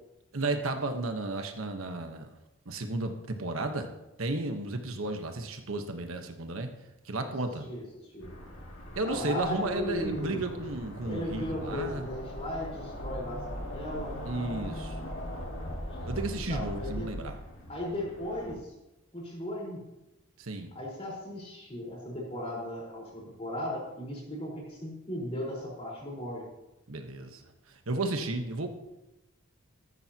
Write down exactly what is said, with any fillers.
Na etapa, na, na- acho que na, na, na segunda temporada, tem uns episódios lá. Você assistiu todos também, né? A segunda, né? Que lá conta. Assisti, assisti. Eu não sei, ele arruma, ele, ele briga com, com o Ele vira Rick o lá. presidente lá e destrói lá as capelas. Isso. Eu tenho que assistir de Então, novo, se não ele. lembrar. Aí depois continua aí. Sim. Aí você assiste essa temporada, a última temporada, e me explica o que que você entendeu dessa parte do Morgan. Beleza. Eu vou assistir, eu vou.